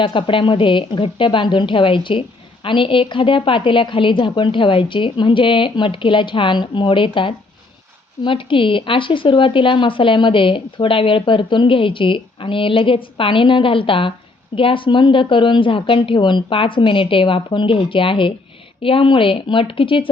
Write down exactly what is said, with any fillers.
कपड्यामध्ये घट्ट बांधून ठेवायची आणि एखाद्या पातेल्याखाली झाकून ठेवायची, म्हणजे मटकीला छान मोड येतात. मटकी अशी सुरुवातीला मसाल्यामध्ये थोडा वेळ परतून घ्यायची आणि लगेच पाणी न घालता गॅस मंद करून झाकण ठेवून पाच मिनिटे वाफवून घ्यायची आहे. यामुळे मटकीची